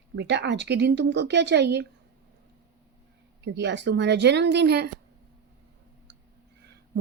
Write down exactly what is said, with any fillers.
बेटा आज के दिन तुमको क्या चाहिए, क्योंकि आज तुम्हारा जन्मदिन है।